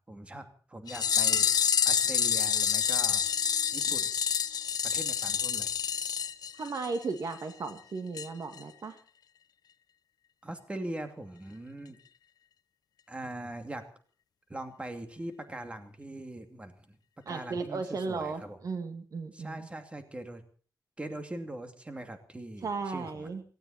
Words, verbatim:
ผมชอบผมอยากไปออสเตรเลียหรือไม่ก็ญี่ปุ่นประเทศในฝันผมเลยทำไมถึงอยากไปสองที่นี้บอกได้ปะออสเตรเลียผมอ่าอยากลองไปที่ปะการังที่เหมือนปะการังที่มันสวยๆครับผมใช่ใช่ใช่เกรดเกรดโอเชียนโรสใช่ไหมครับที่ชื่อของมัน